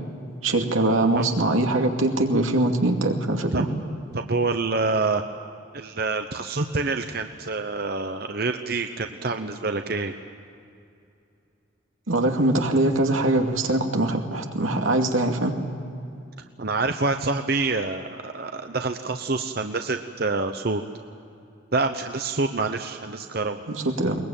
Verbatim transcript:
شركة بقى، مصنع، أي حاجة بتنتج بيبقى فيهم اتنين تاني، فاهم الفكرة؟ طب طب هو ال ال- التخصصات التانية اللي كانت آه، غير دي كانت متاحة بالنسبة لك ايه؟ وده كان متاح ليا كذا حاجة، بس أنا كنت مخ... محت... مح... عايز ده يعني، فاهم؟ انا عارف واحد صاحبي آه، دخل تخصص هندسة آه، صوت. لا، مش هندسة صوت، معلش، هندسة كهرباء. مبسوط